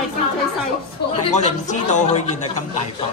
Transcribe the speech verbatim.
我哋唔知道佢原來咁大份。